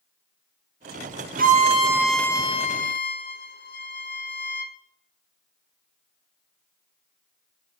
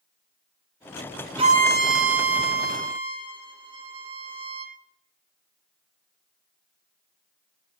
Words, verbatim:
(no speech)